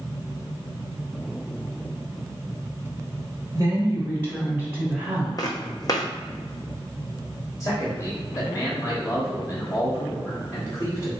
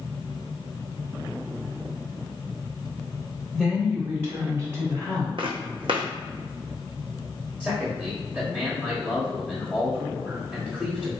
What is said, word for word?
Then you returned to the house. Secondly, that man might love a woman all the more, and cleave to